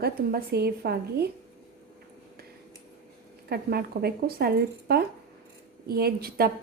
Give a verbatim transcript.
ತುಂಬ ಸೇಫಾಗಿ ಕಟ್ ಮಾಡ್ಕೋಬೇಕು. ಸ್ವಲ್ಪ ಎಡ್ಜ್ ದಪ್ಪ